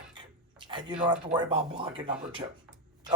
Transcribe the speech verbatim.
And you don't have to worry about blocking number two.